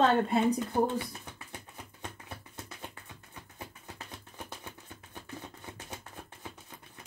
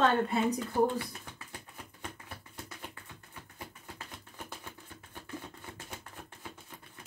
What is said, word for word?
Five of Pentacles.